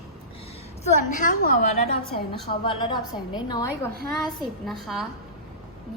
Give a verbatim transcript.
ส่วนถ้าหัววัดระดับแสงนะคะวัดระดับแสงได้น้อยกว่าห้าสิบนะคะ